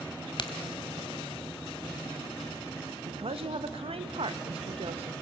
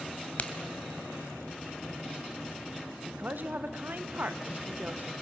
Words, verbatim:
Because you have a kind heart, Mister Gilshan,